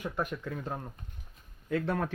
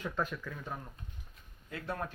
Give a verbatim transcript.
शकता शेतकरी मित्रांनो, एकदम